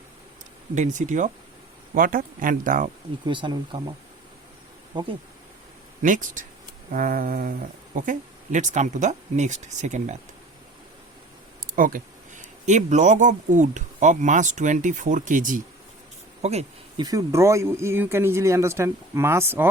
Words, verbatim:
density of water, and the equation will come up. Okay, next uh, okay, let's come to the next second math. Okay, a block of wood of mass twenty-four kilograms. Okay, if you draw, you, you can easily understand mass of